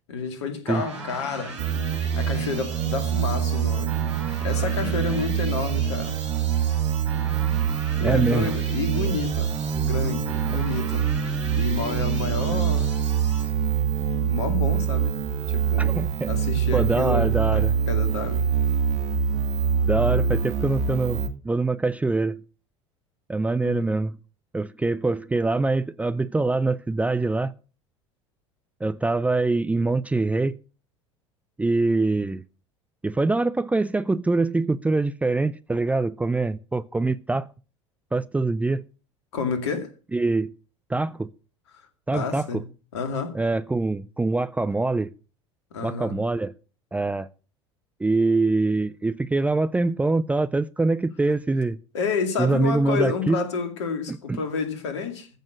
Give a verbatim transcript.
A gente foi de carro, cara. A Cachoeira da Fumaça, o nome. Essa cachoeira é muito enorme, cara. É mesmo. E bonita. Grande, bonita. E é o maior. Mó bom, sabe? Tipo, assistir. Pô, da hora, da hora. Cada da... da hora, faz tempo que eu não tô no... vou numa cachoeira. É maneiro mesmo. Eu fiquei, pô, eu fiquei lá, mas habitolado na cidade lá. Eu tava em, em Monte Rei e, e foi da hora pra conhecer a cultura, assim, cultura diferente, tá ligado? Comer, pô, comi taco quase todo dia. Come o quê? E taco, sabe, Ah, sim. taco? Aham, É, com, com guacamole, aham. guacamole, é, e, e fiquei lá um tempão, tá? Até desconectei, assim, de- Ei, dos sabe uma amigos meus coisa, um daqui. prato que eu provei diferente?